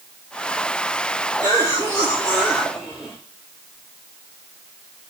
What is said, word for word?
(no speech)